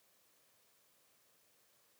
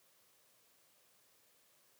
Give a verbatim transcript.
(no speech)